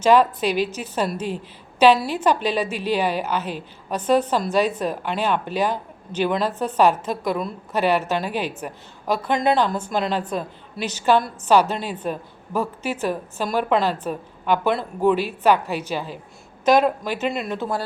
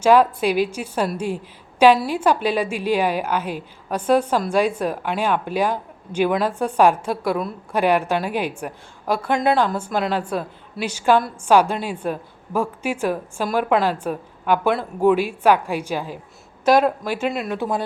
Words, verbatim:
च्या सेवेची संधी त्यांनीच आपल्याला दिली आहे आहे असं समजायचं आणि आपल्या जीवनाचं सार्थक करून खऱ्या अर्थानं घ्यायचं. अखंड नामस्मरणाचं, निष्काम साधनेचं, भक्तीचं, समर्पणाचं आपण गोडी चाखायची आहे. तर मैत्रिणींनो, तुम्हाला